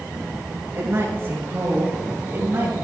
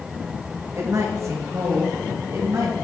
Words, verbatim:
It might seem cold, it might